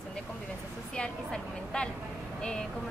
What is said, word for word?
de convivencia social y salud mental. Eh, como